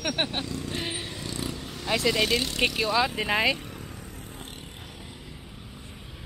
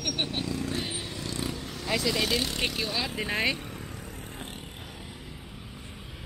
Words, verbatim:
I said I didn't kick you out, didn't I?